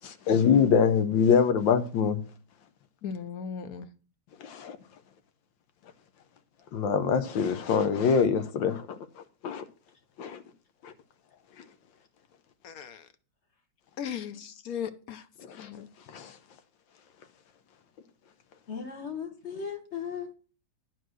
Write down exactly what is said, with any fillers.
And you down here be there with the box one. Mm. Nah, my shit was strong as hell yesterday. Shit. And I was there.